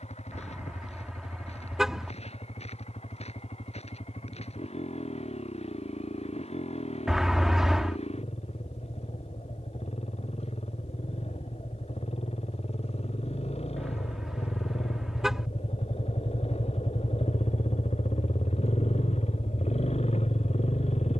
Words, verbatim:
(no speech)